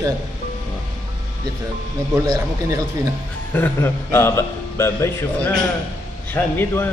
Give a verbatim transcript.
نقول الله يرحمه كان يغلط فينا. اه بابا شفنا حميد